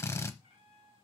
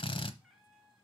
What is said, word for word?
(no speech)